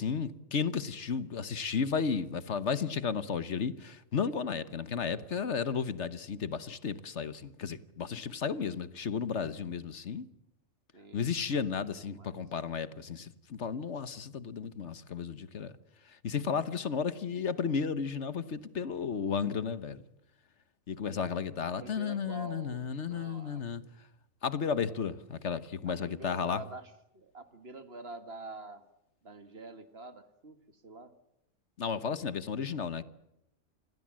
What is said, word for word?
Sim, quem nunca assistiu, assistir vai, vai, falar- vai sentir aquela nostalgia ali. Não igual na época, né? Porque na época era, era novidade, assim, tem bastante tempo que saiu, assim. Quer dizer, bastante tempo que saiu mesmo, mas que chegou no Brasil mesmo, assim. Não Sim, existia nada, assim, pra comparar na época, assim. Você fala, nossa, você tá doido, é muito massa, Cabeça do Dico era... E sem falar a trilha sonora que a primeira original foi feita pelo Angra, né, velho? E começava aquela guitarra lá. primeira qual? Não, tananana. A primeira abertura, aquela que a começa com a primeira guitarra não era da, lá. a primeira não era da, da Angélica, lá, da Xuxa, sei lá. Não, eu falo assim, na versão original, né?